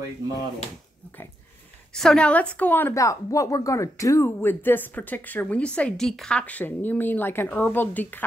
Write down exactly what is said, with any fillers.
model. Okay. So now let's go on about what we're going to do with this particular, when you say decoction, you mean like an herbal decoction?